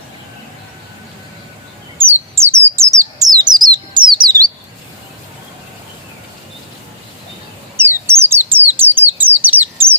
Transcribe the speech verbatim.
(no speech)